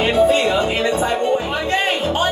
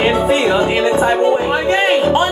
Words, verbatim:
and feel any type of way.